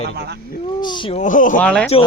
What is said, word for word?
വാളെ